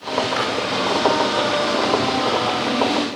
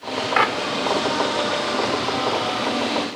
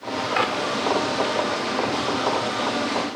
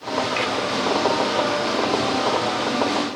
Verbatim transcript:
(no speech)